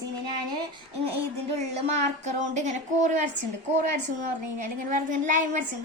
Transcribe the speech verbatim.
ഇങ്ങനെ ഞാൻ ഇതിൻ്റെ ഉള്ളിൽ മാർക്കർ കൊണ്ട് ഇങ്ങനെ കോറ് വരച്ചിട്ടുണ്ട്. കോറ് വരച്ചു എന്ന് പറഞ്ഞു കഴിഞ്ഞാൽ ഇങ്ങനെ വെറുതെ ലൈൻ വരച്ചിട്ടുണ്ട്.